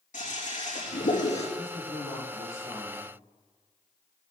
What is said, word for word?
Let's continue on to this song.